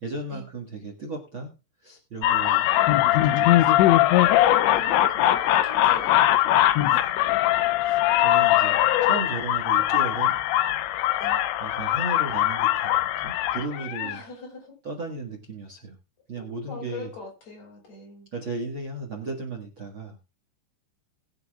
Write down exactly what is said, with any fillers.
네. 예전만큼 되게 뜨겁다? 이런 걸 느끼지 않았어요. 저는 이제 처음 결혼하고 육 개월은 네. 약간 하늘을 나는 듯한 구름 위를 떠다니는 느낌이었어요. 그냥 모든 어, 그럴 게 것 같아요. 네. 그러니까 제 인생에 항상 남자들만 있다가